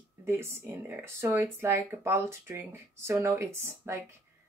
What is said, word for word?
this in there. So it's like a bottle to drink. So no, it's like